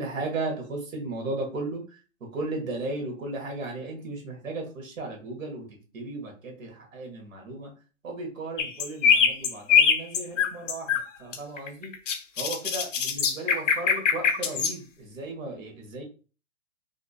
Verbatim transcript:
حاجة تخُص الموضوع ده كُلّه، بكل الدلايل وكل حاجة عليه، أنتِ مش محتاجة تخشي على جوجل وتكتبي وبعد كده تتحققي من المعلومة، هو بيقارن كل المعلومات ببعضها وبينزّلها لِك مرّة واحدة، ف فاهمة قصدي؟ فهو كده بالنسبة لي وفّر لِك وقت رهيب، إزاي ما ي إزاي